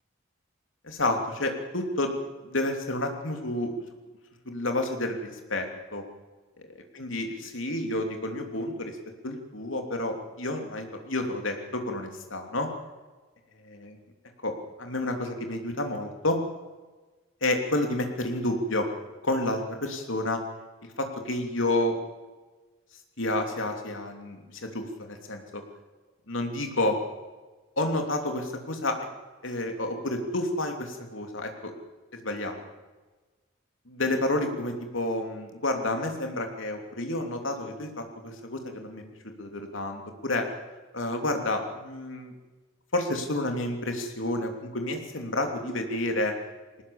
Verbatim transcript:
Esatto, cioè tutto deve essere un attimo su su su sulla base del rispetto. Ehm, quindi sì, io dico il mio punto, rispetto il tuo, però io io t'ho detto con onestà, no, ehm, ecco, a me una cosa che mi aiuta molto è quello di mettere in dubbio con l'altra persona il fatto che io stia sia sia mhmm, sia giusto, nel senso, non dico: "Ho notato questa cosa, ehm, o oppure tu fai questa cosa." Ecco, è sbagliato. Delle parole come tipo, mhmm: "Guarda, a me sembra che" oppure: "Io ho notato che tu hai fatto questa cosa che non mi è piaciuta davvero tanto." Oppure, uhm: "Guarda, mhmm, forse è solo una mia impressione o comunque mi è sembrato di vedere"